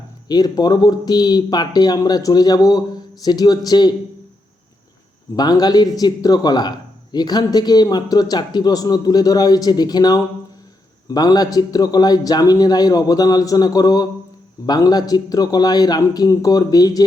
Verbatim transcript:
এর পরবর্তী পার্টে আমরা চলে যাব, সেটি হচ্ছে বাঙালির চিত্রকলা। এখান থেকে মাত্র চারটি প্রশ্ন তুলে ধরা হয়েছে, দেখে নাও। বাংলা চিত্রকলায় যামিনী রায়ের অবদান আলোচনা করো। বাংলা চিত্রকলায় রামকিঙ্কর বেইজের